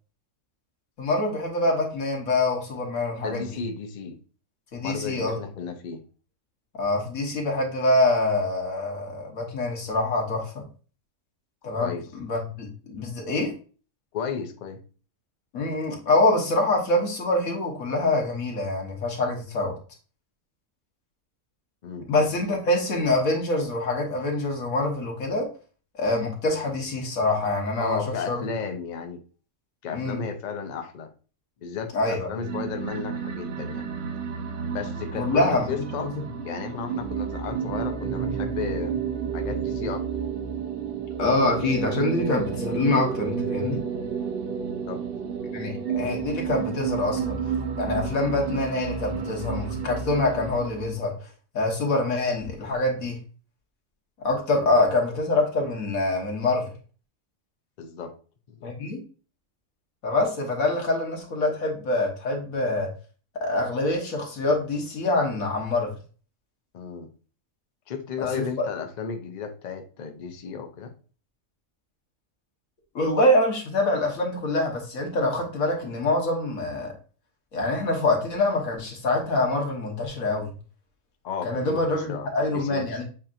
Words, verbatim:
في مارفل بحب بقى باتمان بقى وسوبرمان لا، والحاجات دي سي دي. دي سي في دي مارفل سي اللي احنا اه. كنا فيه. اه في دي سي بحب بقى باتمان الصراحة تحفة. تمام كويس ب... بز... ايه. كويس كويس. مم، هو بصراحة أفلام السوبر هيرو كلها جميلة يعني مفيهاش حاجة تتفوت. مم. بس أنت تحس إن افنجرز وحاجات افنجرز ومارفل وكده آه، مكتسحة دي سي الصراحة يعني أنا ما اه أشوفش راجل- كأفلام يعني، كأفلام مم، هي فعلا أحلى. بالذات أفلام أيوه سبايدر مان ناجحة جدا يعني. بس ككوميك كلها مفيش قصة، يعني احنا واحنا كنا عيال صغيرة كنا بنحب حاجات دي سي أكتر. اه اكيد عشان دي اللي كانت بتسلينا اكتر انت فاهمني. بالظبط. يعني آه، دي اللي كانت بتظهر اصلا. يعني افلام باتمان هي اللي كانت بتظهر كرتونها كان هو اللي بيظهر. آه سوبرمان الحاجات دي اكتر اه كانت بتظهر اكتر من آه من مارفل. بالظبط بالظبط. فاهمني. فبس فده اللي خلى الناس كلها تحب تحب آه، اغلبية شخصيات دي سي عن عن مارفل. مم. شفت بس طيب انت في... الأفلام الجديدة بتاعت دي سي أو كده؟ والله انا مش متابع الافلام دي كلها بس يعني انت لو خدت بالك ان معظم آه، يعني احنا في وقتنا ما كانش ساعتها مارفل منتشرة قوي. اه كان يا كانت دوب الراجل منتشرة بتاع في ايرون مان سينما. يعني.